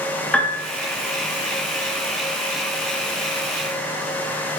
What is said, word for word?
(no speech)